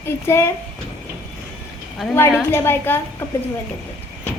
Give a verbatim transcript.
इथे वाडीतल्या बायका कपडे धुवायला देतात.